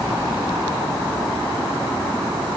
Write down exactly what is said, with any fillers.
(no speech)